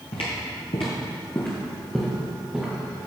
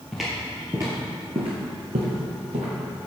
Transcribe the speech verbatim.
(no speech)